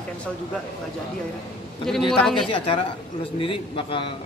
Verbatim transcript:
cancel juga, nggak jadi akhirnya. Tapi jadi dia takut nggak sih acara lu sendiri bakal